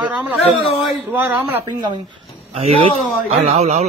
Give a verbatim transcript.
Ramla ping. Ramla ping kami. Ayo, alau, alau.